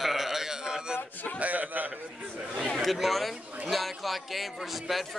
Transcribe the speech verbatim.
I got nothing. I got nothing. Good morning. Nine o'clock game versus Bedford.